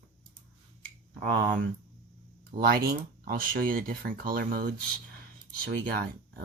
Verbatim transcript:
Um, lighting, I'll show you the different color modes. So we got